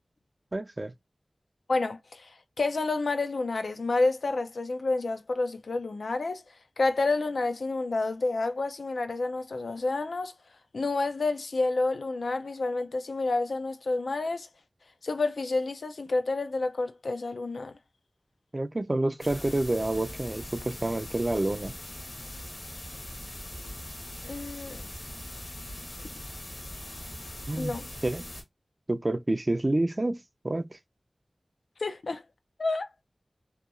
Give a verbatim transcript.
Puede ser. Bueno, ¿qué son los mares lunares? Mares terrestres influenciados por los ciclos lunares, cráteres lunares inundados de agua similares a nuestros océanos, nubes del cielo lunar visualmente similares a nuestros mares, superficies lisas sin cráteres de la corteza lunar. Creo que son los cráteres de agua que hay supuestamente en la luna. Mm, Mm, no. ¿Qué? ¿Superficies lisas? What?